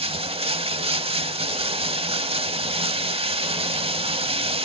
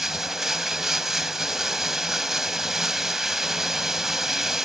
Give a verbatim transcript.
(no speech)